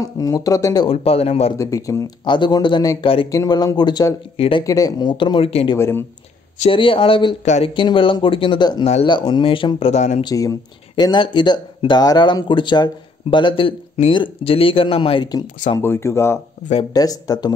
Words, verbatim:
മൂത്രത്തിൻ്റെ ഉൽപ്പാദനം വർദ്ധിപ്പിക്കും. അതുകൊണ്ട് തന്നെ കരിക്കിൻ വെള്ളം കുടിച്ചാൽ ഇടയ്ക്കിടെ മൂത്രമൊഴിക്കേണ്ടി വരും. ചെറിയ അളവിൽ കരിക്കിൻ വെള്ളം കുടിക്കുന്നത് നല്ല ഉന്മേഷം പ്രദാനം ചെയ്യും. എന്നാൽ ഇത് ധാരാളം കുടിച്ചാൽ ബലത്തിൽ നീർജലീകരണമായിരിക്കും സംഭവിക്കുക. വെബ് ഡെസ്ക് തത്വമൈ.